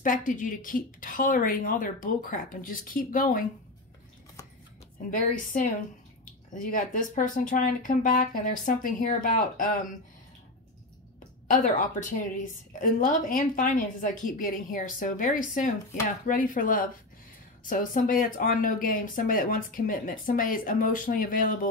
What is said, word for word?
expected you to keep tolerating all their bullcrap and just keep going. And very soon, because you got this person trying to come back, and there's something here about um, other opportunities in love and finances I keep getting here. So very soon, yeah, ready for love. So somebody that's on no game, somebody that wants commitment, somebody is emotionally available.